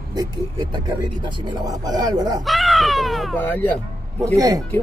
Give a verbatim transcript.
de que esta carrerita sí me la vas a pagar, ¿verdad? ¡Ah! Me te la vas a pagar ya. ¿Por qué? ¿Qué?